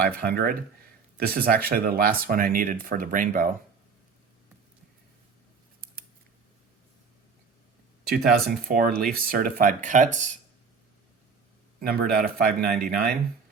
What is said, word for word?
five hundred. This is actually the last one I needed for the rainbow. two thousand four Leaf Certified Cuts, numbered out of five ninety-nine.